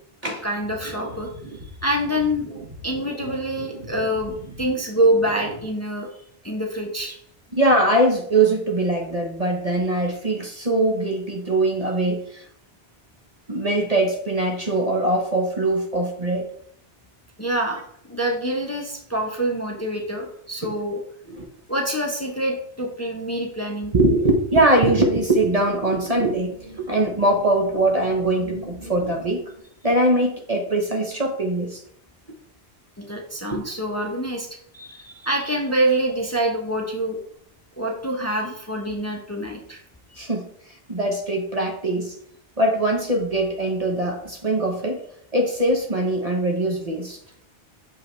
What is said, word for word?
kind of shopper, and then inevitably uh, things go bad in a, in the fridge. Yeah, I used it to be like that, but then I'd feel so guilty throwing away melted spinach or off of loaf of bread. Yeah, the guilt is powerful motivator. So, what's your secret to pre- meal planning? Yeah, I usually sit down on Sunday and mop out what I am going to cook for the week. Then I make a precise shopping list. That sounds so organized. I can barely decide what you what to have for dinner tonight. That's strict practice. But once you get into the swing of it, it saves money and reduces waste.